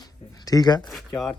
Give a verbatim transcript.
ਠੀਕ ਆ ਚਾਰ